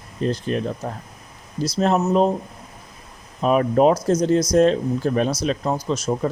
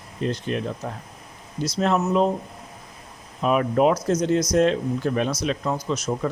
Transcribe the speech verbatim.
पेश किया जाता है, जिसमें हम लोग डॉट्स के ज़रिए से उनके वैलेंस इलेक्ट्रॉन्स को शो करते